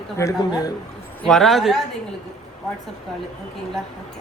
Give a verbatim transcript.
எடுக்க முடியாது, வராது எங்களுக்கு வாட்ஸ்அப் கால். ஓகேங்களா? ஓகே.